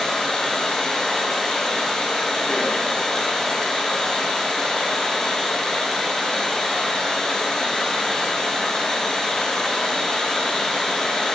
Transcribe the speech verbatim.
(no speech)